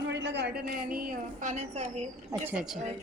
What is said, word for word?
अंगणवाडीला garden आहे आणि पाण्याचं आहे. अच्छा अच्छा.